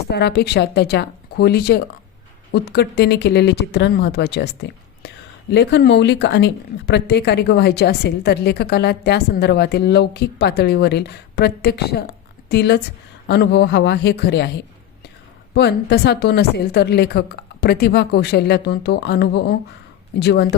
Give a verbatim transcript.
स्तरापेक्षा त्याच्या खोलीचे उत्कटतेने केलेले चित्रण महत्त्वाचे असते. लेखन मौलिक आणि प्रत्ययकारी व्हायचे असेल तर लेखकाला त्या संदर्भातील लौकिक पातळीवरील प्रत्यक्षातीलच अनुभव हवा हे खरे आहे. पण तसा तो नसेल तर लेखक प्रतिभा कौशल्यातून तो अनुभव जिवंत